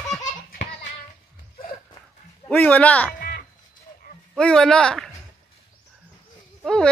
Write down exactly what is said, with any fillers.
Uy, wala. Uy, wala. Oh,